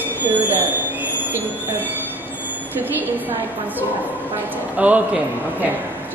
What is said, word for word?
to the thing, uh, to keep inside once you have written. Oh, okay, okay.